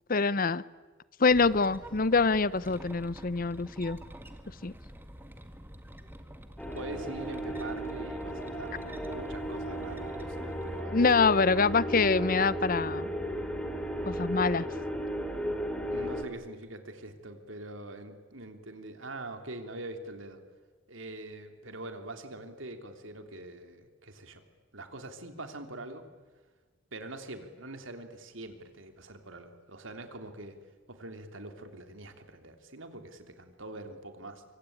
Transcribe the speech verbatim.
Pero nada, fue loco. Nunca me había pasado tener un sueño lúcido. Lúcido. Puedes seguir en Pemar y vas a estar con muchas cosas raras. No, pero capaz que me da para cosas malas. No sé qué significa este gesto, pero en- me entendí. Ah, ok, no había visto el dedo. Eh, pero bueno, básicamente considero que, qué sé yo, las cosas sí pasan por algo, pero no siempre, no necesariamente siempre tiene que pasar por algo. O sea, no es como que vos prendés esta luz porque la tenías que prender, sino porque se te cantó ver un poco más.